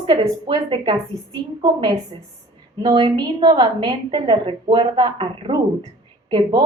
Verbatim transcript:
que después de casi cinco meses, Noemí nuevamente le recuerda a Ruth que Boaz